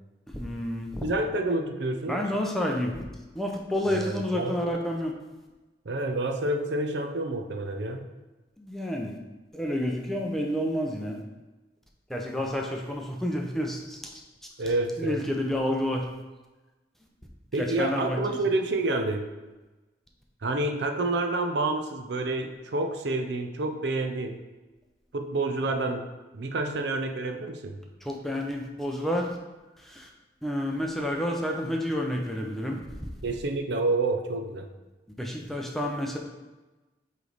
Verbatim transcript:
Hmm. Siz hangi takımı tutuyorsunuz? Ben Galatasaraylıyım. Ama futbolla yakından uzaktan alakam yok. He, Galatasaray bu sene şampiyon mu muhtemelen ya? Yani öyle gözüküyor ama belli olmaz yine. Gerçi Galatasaray söz konusu olunca biliyorsunuz. Evet. evet. Ülkede bir algı var. Peki ya, aklıma şöyle bir şey geldi. Hani takımlardan bağımsız böyle çok sevdiğin, çok beğendiğin futbolculardan birkaç tane örnek verebilir misin? Çok beğendiğim futbolcular, ee, mesela Galatasaray'dan Hacı'ya örnek verebilirim. Kesinlikle, o çok güzel. Beşiktaş'tan mesela